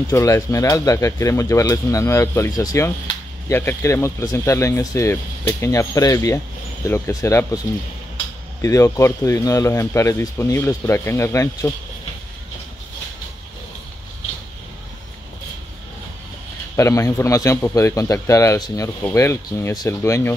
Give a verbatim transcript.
La Esmeralda. Acá queremos llevarles una nueva actualización y acá queremos presentarle en esta pequeña previa de lo que será pues un video corto de uno de los ejemplares disponibles por acá en el rancho. Para más información pues puede contactar al señor Jovel, quien es el dueño